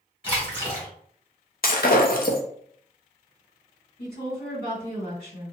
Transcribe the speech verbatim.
He told her about the election.